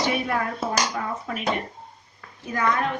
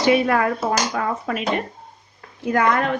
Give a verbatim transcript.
ஸ்டேஜில் அடுப்பை on off பண்ணிவிட்டு இதை ஆற